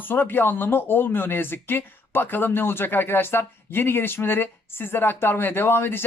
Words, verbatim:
sonra bir anlamı olmuyor ne yazık ki. Bakalım ne olacak arkadaşlar. Yeni gelişmeleri sizlere aktarmaya devam edeceğim.